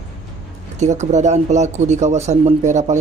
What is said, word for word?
Ketika keberadaan pelaku di kawasan Monpera Palembang